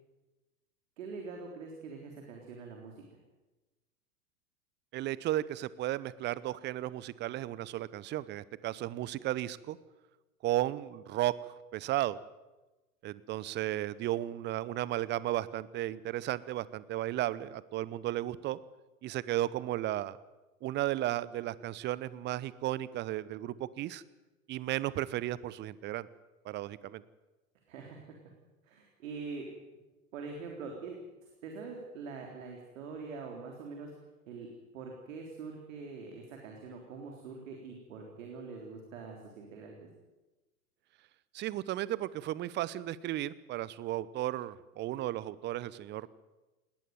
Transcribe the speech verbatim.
¿Qué legado crees que deja esa canción a la música? El hecho de que se puede mezclar dos géneros musicales en una sola canción, que en este caso es música disco con rock pesado. Entonces dio una, una amalgama bastante interesante, bastante bailable, a todo el mundo le gustó y se quedó como la, una de, la- de las canciones más icónicas de- del grupo Kiss y menos preferidas por sus integrantes, paradójicamente. Y, por ejemplo, ¿tien te sabes la la historia o más o menos el por qué surge esa canción o cómo surge y por qué no les gusta a sus integrantes? Sí, justamente porque fue muy fácil de escribir para su autor o uno de los autores, el señor